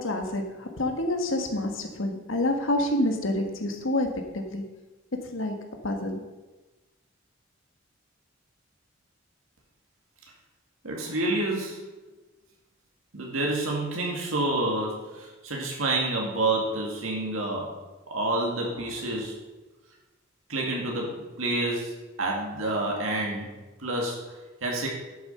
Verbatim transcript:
Classic. Her plotting is just masterful. I love how she misdirects you so effectively. It's like a puzzle. It's really is. There is something so uh, satisfying about uh, seeing uh, all the pieces click into the place at the end. Plus, classic